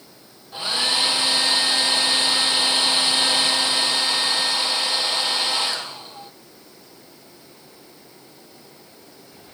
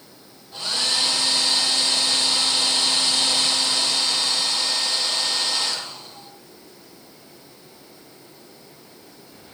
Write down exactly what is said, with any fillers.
(no speech)